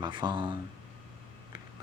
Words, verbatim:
马放